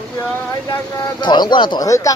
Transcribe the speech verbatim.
Thổi hôm qua là thổi hơi căng.